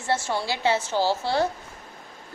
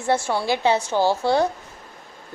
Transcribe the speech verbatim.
is the strongest test of